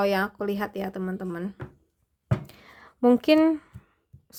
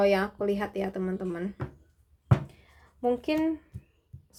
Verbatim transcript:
yang aku lihat ya teman-teman. Mungkin